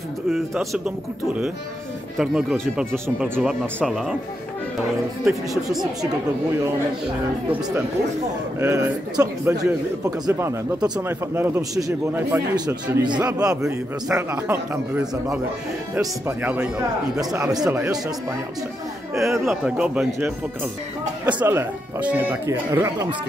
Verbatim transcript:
W Teatrze w Domu Kultury w Tarnogrodzie, bardzo, zresztą bardzo ładna sala. W tej chwili się wszyscy przygotowują do występów. Co będzie pokazywane? No to, co na Radomszczyźnie było najfajniejsze, czyli zabawy i wesela. Tam były zabawy też wspaniałe i wesela, a wesela jeszcze wspanialsze. Dlatego będzie pokazane wesele, właśnie takie radomskie.